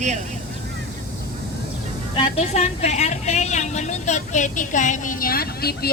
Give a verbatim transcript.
Ratusan P R T yang menuntut P tiga M I-nya di